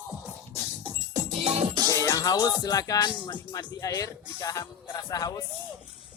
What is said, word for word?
Oke, yang haus silakan menikmati air jika merasa haus.